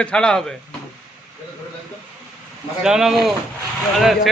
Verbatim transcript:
ছাড়া হবে।